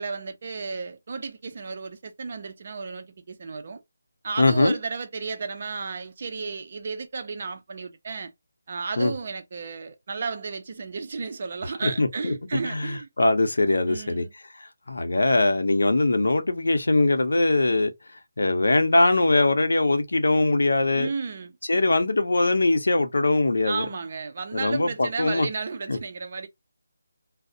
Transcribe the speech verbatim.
வந்துட்டு நோட்டிஃபிகேஷன் வரும். ஒரு செஷன் வந்துருச்சுன்னா ஒரு நோட்டிஃபிகேஷன் வரும். அ அதுவும் ஆஹ. ஒரு தடவ தெரியாத்தனமா சரி இது எதுக்கு அப்படின்னு ஆஃப் பண்ணி விட்டுட்டேன். அ ம். அதுவும் எனக்கு நல்லா வந்து வச்சு செஞ்சுருச்சுன்னே சொல்லலாம். அது சரி, அது சரி. ம். ஆக நீங்க வந்து இந்த நோட்டிஃபிகேஷன்ங்கிறது அ வேண்டான்னு ஒ ஒரேடியா ஒதுக்கிடவும் முடியாது. ம். சரி வந்துட்டு போகுதுன்னு ஈஸியா விட்டுடவும் முடியாது. ஆமாங்க. வந்தாலும் ரொம்ப பிரச்சனை, பக்குவமா வரலைனாலும் பிரச்சனைங்கிற மாரி.